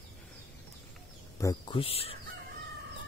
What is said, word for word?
Bagus.